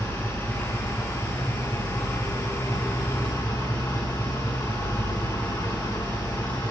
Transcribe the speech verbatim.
(no speech)